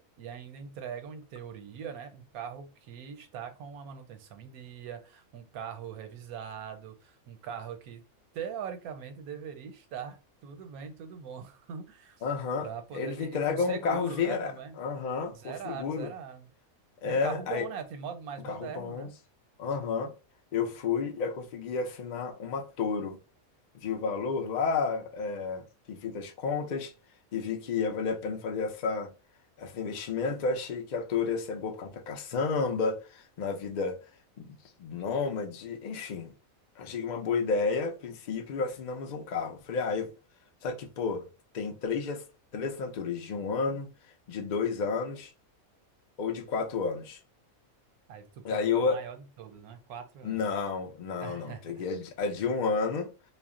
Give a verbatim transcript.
e ainda entregam, em teoria, né, um carro que está com a manutenção em dia, um carro revisado, um carro que teoricamente deveria estar tudo bem, tudo bom, Aham. para poder Eles e com entregam um carro seguro, né, zero. também. Aham, com Zerado, seguro. zerado. E um É, carro bom, aí, né? Tem moto mais um carro moderno, né? bom. Aham. Eu fui e eu consegui assinar uma Toro. Vi o valor lá, é, e fiz as contas e vi que ia valer a pena fazer essa, esse investimento. Eu achei que a Toro ia ser boa para caçamba, na vida nômade, enfim. Achei uma boa ideia. A princípio, assinamos um carro. Falei, ah, eu. Só que, pô, tem três, três assinaturas, de um ano, de dois anos ou de quatro anos. Aí tu Aí pegou a eu, maior de todas, né? Quatro anos. não, não, não. Peguei a de a de um ano.